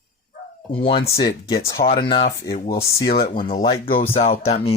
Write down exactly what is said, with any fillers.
once it gets hot enough, it will seal it when the light goes out. That means